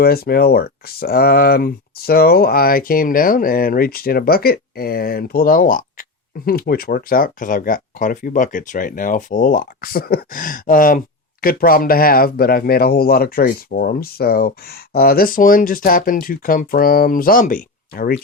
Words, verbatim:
U S mail works. Um, so I came down and reached in a bucket and pulled on a lock, which works out because I've got quite a few buckets right now full of locks. um, good problem to have, but I've made a whole lot of trades for them. So uh, this one just happened to come from Zombie. I reached